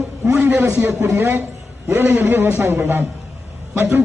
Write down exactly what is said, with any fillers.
கூலி வேலை செய்யக்கூடிய ஏழை எளிய விவசாயிகள் தான் மற்றும்